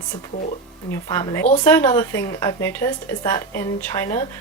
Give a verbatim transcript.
support in your family. Also, another thing I've noticed is that in China,